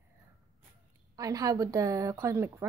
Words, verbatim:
Einheit with the cosmic